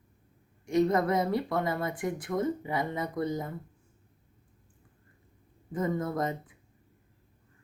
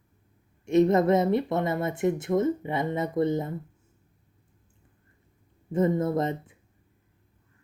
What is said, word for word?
এইভাবে আমি পোনা মাছের ঝোল রান্না করলাম। ধন্যবাদ।